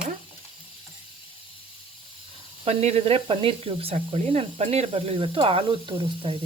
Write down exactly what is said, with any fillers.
ಪನ್ನೀರ್ ಇದ್ದರೆ ಪನ್ನೀರ್ ಕ್ಯೂಬ್ಸ್ ಹಾಕ್ಕೊಳ್ಳಿ. ನಾನು ಪನ್ನೀರ್ ಬದಲು ಇವತ್ತು ಆಲೂ ತೋರಿಸ್ತಾ ಇದ್ದೀನಿ.